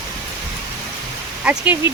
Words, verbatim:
আজকে